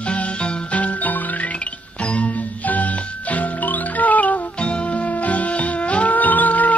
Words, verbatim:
(no speech)